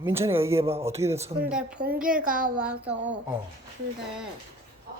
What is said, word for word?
민찬이가 얘기해봐. 어떻게 됐었는데? 근데 번개가 와서 어. 근데